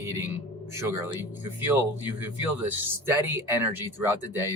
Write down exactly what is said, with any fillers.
eating sugar. You can feel, you can feel this steady energy throughout the day.